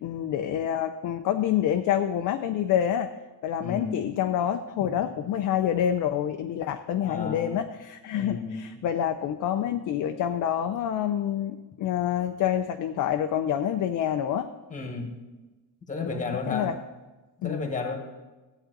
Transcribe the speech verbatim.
để có pin để em tra Google Maps em đi về á. Vậy là mấy anh chị trong đó hồi đó cũng mười hai giờ đêm rồi, em đi lạc tới mười hai giờ đêm á. Vậy là cũng có mấy anh chị ở trong đó um, uh, cho em sạc điện thoại rồi còn dẫn em về nhà nữa. Ừ. Dẫn em về nhà luôn hả? Dẫn em về nhà luôn.